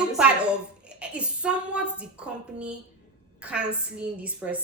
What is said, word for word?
part of is somewhat the company canceling this person.